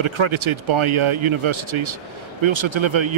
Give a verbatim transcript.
accredited by uh, universities. We also deliver